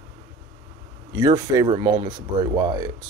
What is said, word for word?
your favorite moments of Bray Wyatt's.